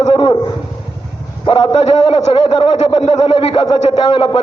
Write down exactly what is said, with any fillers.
जरूर, पण आता ज्या वेळेला सगळे दरवाजे बंद झाले विकासाचे त्यावेळेला